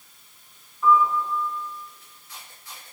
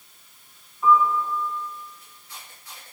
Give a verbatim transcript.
(no speech)